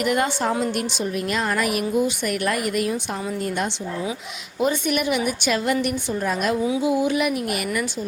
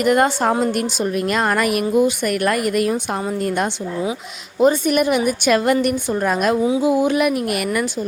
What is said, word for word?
இதை தான் சாமந்தின்னு சொல்வீங்க. ஆனால் எங்கள் ஊர் சைடெலாம் இதையும் சாமந்தின்னு தான் சொல்லுவோம். ஒரு சிலர் வந்து செவ்வந்தின்னு சொல்கிறாங்க. உங்கள் ஊரில் நீங்கள் என்னன்னு சொல்